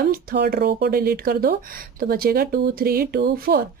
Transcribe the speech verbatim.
Third row को delete कर दो तो बचेगा टू थ्री टू फोर।